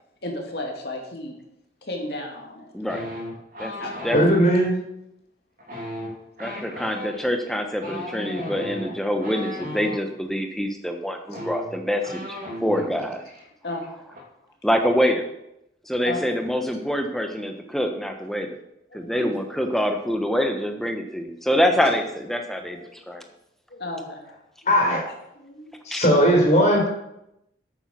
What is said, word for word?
in the flesh, like he came down. Right. That's that's, that's the, con- the church concept of the Trinity, but in the Jehovah's Witnesses, they just believe he's the one who brought the message for God. Oh. Like a waiter. So they say the most important person is the cook, not the waiter. Because they the one cook all the food, the waiter just bring it to you. So that's how they say, that's how they describe it. Okay. Alright. So it's one